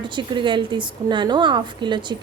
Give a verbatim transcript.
చిక్కుడుకాయలు తీసుకున్నాను, half kilo చిక్కుడు